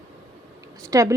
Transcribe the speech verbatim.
stability